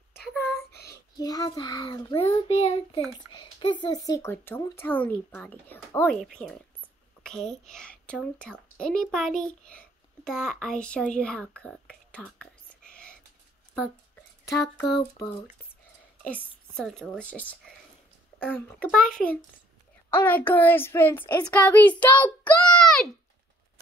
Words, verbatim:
Ta-da! You have to have a little bit of this. This is a secret. Don't tell anybody or your parents, okay? Don't tell anybody that I showed you how to cook tacos. But taco boats is so delicious. Um, goodbye, friends. Oh my goodness, friends. It's gonna be so good!